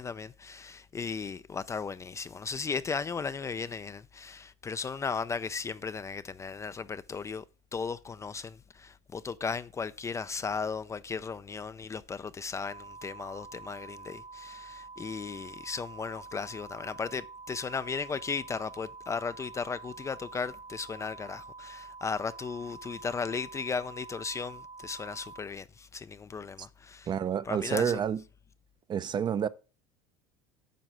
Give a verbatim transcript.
también. Y va a estar buenísimo. No sé si este año o el año que viene vienen. Pero son una banda que siempre tenés que tener en el repertorio. Todos conocen. Vos tocás en cualquier asado, en cualquier reunión y los perros te saben un tema o dos temas de Green Day. Y son buenos clásicos también. Aparte te suenan bien en cualquier guitarra. Puedes agarrar tu guitarra acústica, tocar, te suena al carajo. Agarras tu, tu guitarra eléctrica con distorsión, te suena súper bien, sin ningún problema. Claro, Para al mí ser, al, exactamente,